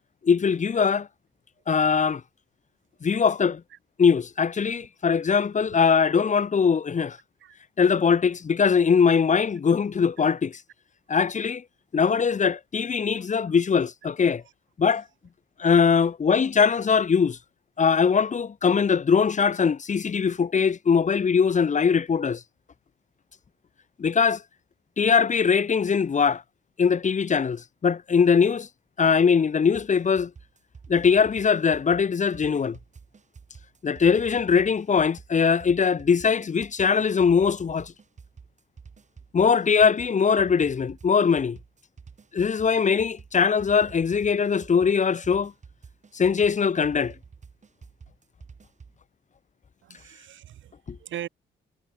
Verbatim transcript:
It will give a um, view of the news. Actually, for example, uh, I don't want to tell the politics because in my mind going to the politics. Actually, nowadays the TV needs the visuals, okay, but uh, why channels are used, uh, I want to come in the drone shots and CCTV footage, mobile videos and live reporters, because T R P ratings in war in the T V channels, but in the news, uh, I mean in the newspapers, the T R Ps are there, but it is a genuine. The television rating points, uh, it uh, decides which channel is the most watched. More T R P, more advertisement, more money. This is why many channels are executed the story or show sensational content.